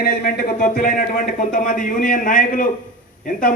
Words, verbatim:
management కు తొత్తులైనటువంటి కొంతమంది union నాయకులు ఎంత